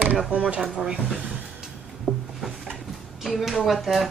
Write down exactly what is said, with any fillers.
Turn it up one more time for me. Do you remember what the